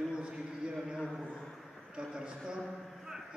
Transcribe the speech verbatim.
Татарстан